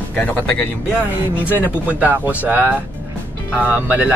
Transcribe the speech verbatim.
gaano katagal yung biyahe. Minsan napupunta ako sa uh, malala